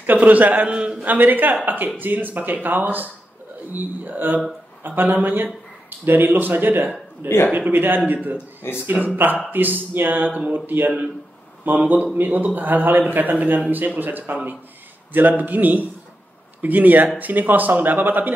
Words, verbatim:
Ke perusahaan Amerika pakai jeans, pakai kaos, uh, apa namanya, dari look saja dah, dari yeah. perbedaan gitu. Mungkin praktisnya, kemudian untuk untuk hal-hal yang berkaitan dengan misalnya perusahaan Jepang nih, jalan begini, begini ya, sini kosong, tidak apa-apa, tapi